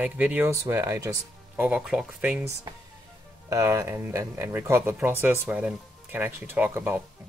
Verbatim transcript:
make videos where I just overclock things uh, and, and, and record the process, where I then can actually talk about